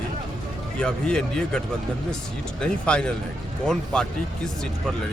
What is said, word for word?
कि अभी एनडीए गठबंधन में सीट नहीं फाइनल है कि कौन पार्टी किस सीट पर लड़े।